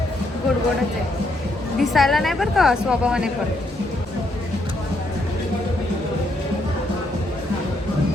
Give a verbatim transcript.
गोड गोडच आहे, दिसायला नाही बरं का, स्वभावाने पण.